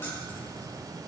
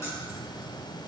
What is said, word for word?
(no speech)